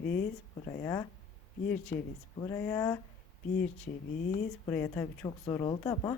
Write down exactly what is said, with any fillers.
ceviz buraya, bir ceviz buraya, bir ceviz buraya. Tabii çok zor oldu ama